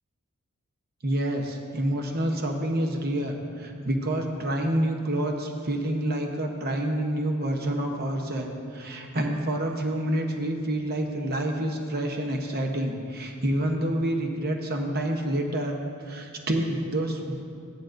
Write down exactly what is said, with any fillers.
Yes, emotional shopping is real because trying new clothes, feeling like a trying a new version of ourselves. And for a few minutes, we feel like life is fresh and exciting. Even though we regret sometimes later, still, those